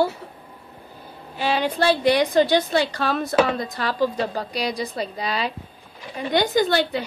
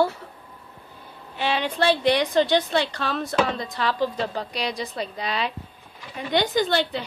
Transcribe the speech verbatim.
and it's like this, so just like comes on the top of the bucket just like that. And this is like the